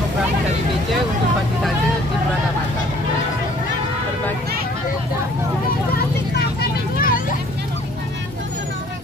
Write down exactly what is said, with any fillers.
Program dari B C untuk vaksinasi di bulan Ramadan. Berbagi.